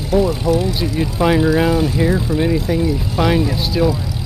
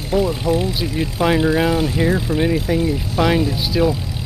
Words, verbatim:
bullet holes that you'd find around here from anything you find that's still